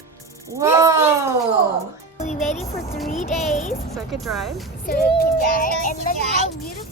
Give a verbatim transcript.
Whoa. This is cool. We waited for three days. So I could drive. So we could drive. And look how beautiful